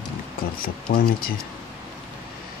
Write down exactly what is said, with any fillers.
Карта памяти.